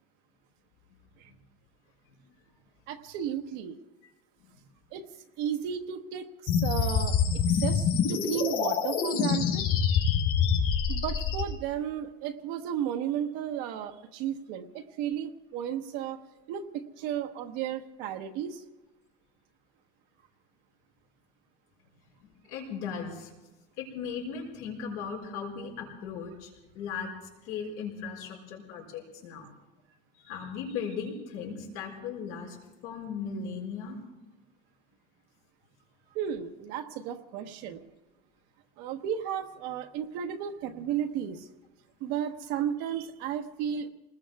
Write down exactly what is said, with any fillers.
Absolutely. It's easy to take uh, access to clean water for granted, but for them, it was a monumental uh, achievement. It really points a you know picture of their priorities. It does. It made me think about how we approach large scale infrastructure projects now. Are we building things that will last for millennia? Hmm, that's a tough question. Uh, we have uh, incredible capabilities, but sometimes I feel